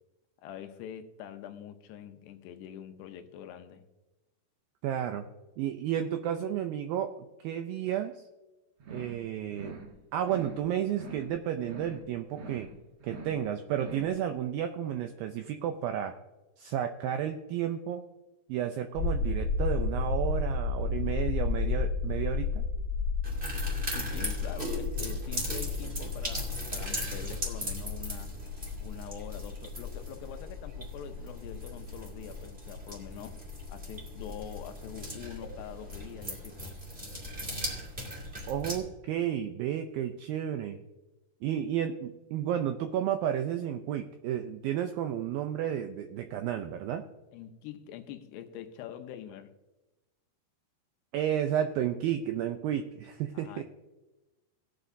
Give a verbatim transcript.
A veces tarda mucho en, en que llegue un proyecto grande. Claro. Y, y en tu caso, mi amigo, ¿qué días? eh, Ah, bueno, tú me dices que es dependiendo del tiempo que, que tengas, pero ¿tienes algún día como en específico para sacar el tiempo y hacer como el directo de una hora, hora y media o media, media horita? Sí, sí, claro, este, siempre hay tiempo para, para meterle por lo menos una, una hora, dos horas. Lo que, lo que pasa es que tampoco los, los directos son todos los días, pues, o sea, por lo menos haces dos, haces uno cada dos días y así pues. Ok, ve, qué chévere. Y, y en- y bueno, tú cómo apareces en Quick. Eh, tienes como un nombre de, de- de canal, ¿verdad? En Kick, en Kick, este, Shadow Gamer. Exacto, en Kick, no en Quick. Ajá,